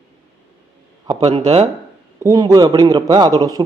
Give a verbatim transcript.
அப்போ இந்த கூம்பு அப்படிங்கிறப்ப அதோட